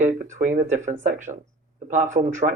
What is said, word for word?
between the different sections. The platform track